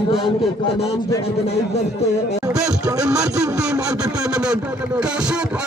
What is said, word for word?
के तमाम जो ऑर्गेनाइजर्स थे best emerging team of the tournament Kashif